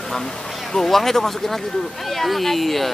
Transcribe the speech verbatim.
Tuh, uangnya tuh masukin lagi dulu. Iya.